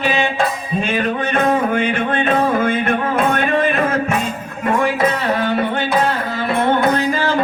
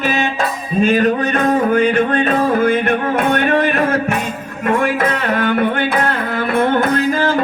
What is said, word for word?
রুই রুই রুই রুই রুই রুই রুতি ময়না ময়না